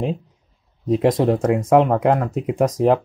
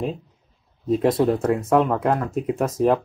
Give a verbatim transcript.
Ini jika sudah terinstall, maka nanti kita siap